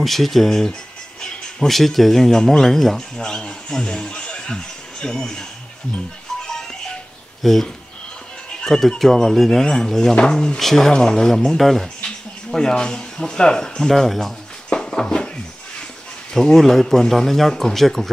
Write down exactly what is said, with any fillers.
muốn xí chè muốn xí chè nhưng giờ muốn lớn vậy muốn lớn thì có tự cho vào ly nữa này lại giờ muốn xí hay là lại giờ muốn đỡ lại bây giờ muốn đỡ muốn đỡ lại rồi thủ lại buồn đó nó nhớ cùng xe cùng